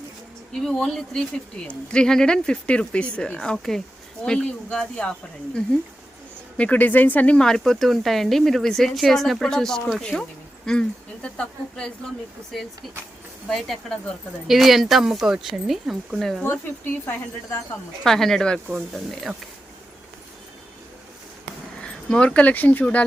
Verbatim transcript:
ఇవి only three fifty అండి, three hundred and fifty rupees. Okay, only Ugadi offer అండి. మీకు డిజైన్స్ అన్ని మారిపోతూ ఉంటాయండి, మీరు విజిట్ చేసినప్పుడు చూసుకోవచ్చు. ఎంత తక్కువ ప్రైస్ లో మీకు సేల్స్ కి బయట ఎక్కడ దొరకదండి. ఇది ఎంత అమ్ముకోవచ్చు అండి? అమ్ముకునే ఫోర్ ఫిఫ్టీ ఫైవ్ హండ్రెడ్ దాకా అమ్ముకోవచ్చు, ఫైవ్ హండ్రెడ్ వరకు ఉంటుంది. ఓకే, మోర్ కలెక్షన్ చూడాలి